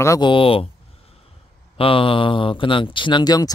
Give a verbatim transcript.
가고 어 그냥 친환경